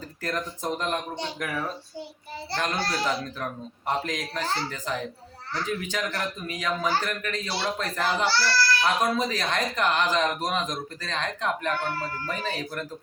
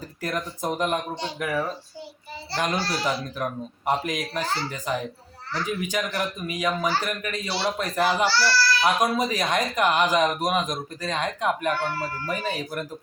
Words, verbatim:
तेरा ते चौदा लाख रुपये घालून फिरतात मित्रांनो आपले एकनाथ शिंदे साहेब. म्हणजे विचार करा तुम्ही, या मंत्र्यांकडे एवढा पैसा आज आपल्या अकाउंट मध्ये आहेत का? हजार दोन हजार रुपये तरी आहेत का आपल्या अकाउंट मध्ये? महिना येईपर्यंत